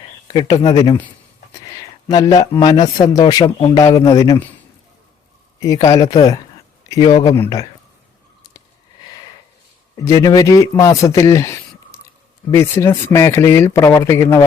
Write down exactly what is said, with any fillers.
കിട്ടുന്നതിനും നല്ല മനസ്സന്തോഷം ഉണ്ടാകുന്നതിനും ഈ കാലത്ത് യോഗമുണ്ട്. ജനുവരി മാസത്തിൽ ബിസിനസ് മേഖലയിൽ പ്രവർത്തിക്കുന്നവർ